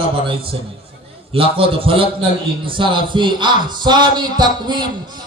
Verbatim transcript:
বানাইছেন লাকাদ খালাকনাল ইনসানা ফি আহসানি তাকওয়িম